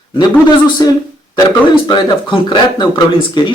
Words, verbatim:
Не буде зусиль, терпеливість перейде в конкретне управлінське рішення.